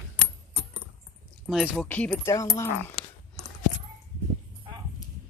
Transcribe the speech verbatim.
Might as well keep it down low.